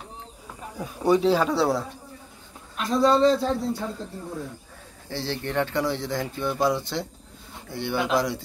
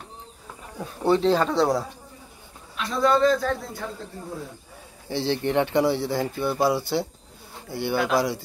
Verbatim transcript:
ওইটাই হাঁটা যাবে না, আসা যাবে চার দিন সাড়ে চার দিন করে। এই যে গেট আটকানো, এই যে দেখেন কিভাবে পার হচ্ছে, এই যেভাবে পার হইতে